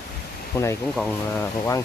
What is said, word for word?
Khu này cũng còn quan